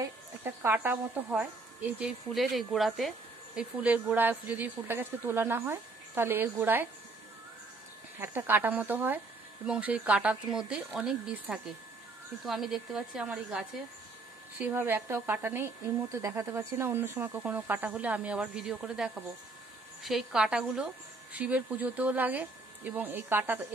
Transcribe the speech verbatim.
একটা কাটা মতো হয়, এই যে ফুলের এই গোড়াতে, এই ফুলের গোড়ায় যদি ফুলটাকে আজকে তোলা না হয় তাহলে এর গোড়ায় একটা কাটা মতো হয় এবং সেই কাটার মধ্যে অনেক বীজ থাকে। কিন্তু আমি দেখতে পাচ্ছি আমার এই গাছে সেভাবে একটাও কাটা নেই, এই মুহূর্তে দেখাতে পাচ্ছি না, অন্য সময় কখনো কাটা হলে আমি আবার ভিডিও করে দেখাবো। সেই কাটাগুলো শিবের পুজোতেও লাগে এবং এই কাটা